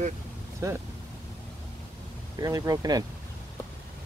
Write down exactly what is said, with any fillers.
That's it. Barely broken in.